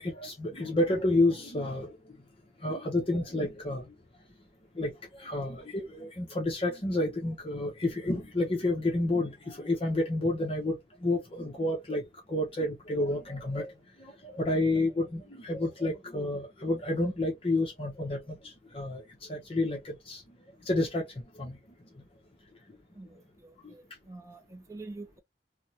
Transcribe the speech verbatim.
it's it's better to use uh, uh, other things like uh, like uh, in, for distractions. I think uh, if, if like if you're getting bored, if if I'm getting bored, then I would go for, go out, like go outside, take a walk, and come back. But I would I would like uh, I would I don't like to use smartphone that much. Uh, it's actually like it's it's a distraction for me. Uh, actually, you